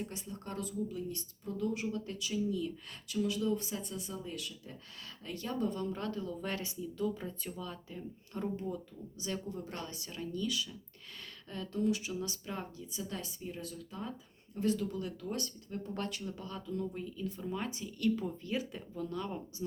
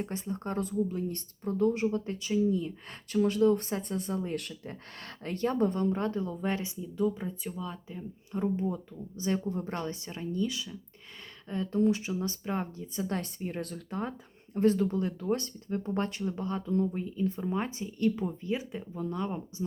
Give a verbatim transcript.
якась легка розгубленість, продовжувати чи ні, чи можливо все це залишити. Я би вам радила в вересні допрацювати роботу, за яку ви бралися раніше, тому що насправді це дасть свій результат. Ви здобули досвід, ви побачили багато нової інформації і, повірте, вона вам знадобиться.